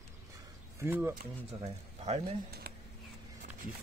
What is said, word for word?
für unsere Palme. Die